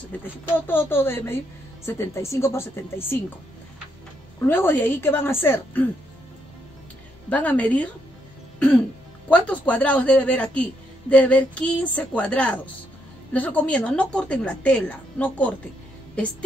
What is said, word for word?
setenta y cinco, todo, todo, todo debe medir setenta y cinco por setenta y cinco. Luego de ahí, ¿qué van a hacer? Van a medir cuántos cuadrados debe haber aquí. Debe haber quince cuadrados. Les recomiendo, no corten la tela, no corten.